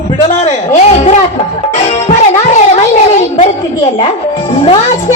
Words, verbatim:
ಬಿಡಲಾರೆ. ಏ ದುರಾತ್ಮ, ಪರ ನಾರಾಯಣ ಮೈಮೇಲೆ ಬರುತ್ತಿದೆಯಲ್ಲ, ನಾಚಿಕೆ